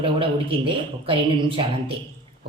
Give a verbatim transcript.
కూడా ఉడికింది, ఒక్క రెండు నిమిషాలు అంతే.